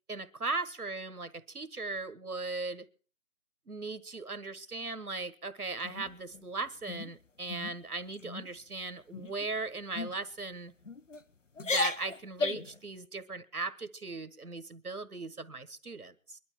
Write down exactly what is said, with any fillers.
in a classroom, like a teacher would need to understand, like, okay, I have this lesson and I need to understand where in my lesson that I can reach these different aptitudes and these abilities of my students.